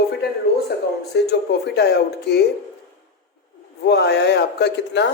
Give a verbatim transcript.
profit and loss account से जो profit आया उठ के वो आया है आपका कितना